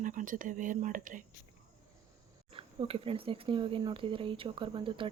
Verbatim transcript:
ಚೆನ್ನಾಗಿ ಕಾಣಿಸುತ್ತೆ ವೇರ್ ಮಾಡಿದ್ರೆ. ಓಕೆ ಫ್ರೆಂಡ್ಸ್, ನೆಕ್ಸ್ಟ್ ನೀವು ಏನು ನೋಡ್ತಿದ್ದೀರಾ, ಈ ಚೋಕರ್ ಬಂದು